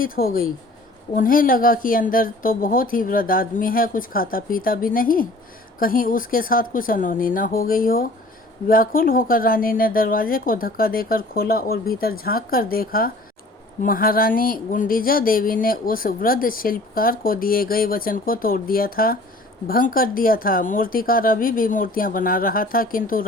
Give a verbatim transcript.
हो गई। उन्हें लगा कि अंदर तो बहुत ही वृद्ध आदमी है, कुछ खाता पीता भी नहीं, कहीं उसके साथ कुछ अनहोनी न हो गई हो। व्याकुल होकर रानी ने दरवाजे को धक्का देकर खोला और भीतर झांक कर देखा। महारानी गुंडीजा देवी ने उस वृद्ध शिल्पकार को दिए गए वचन को तोड़ दिया था, भंग कर दिया था। मूर्तिकार अभी भी मूर्तियां बना रहा था, किंतु